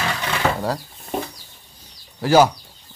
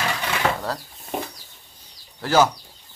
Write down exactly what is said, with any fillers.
Đấy, thấy chưa?